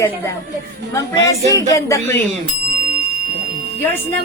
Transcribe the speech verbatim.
Ganda. Ma'am Presi, ganda cream. Yours na.